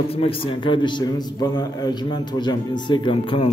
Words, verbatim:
Katılmak isteyen kardeşlerimiz bana Ercüment Hocam Instagram kanalı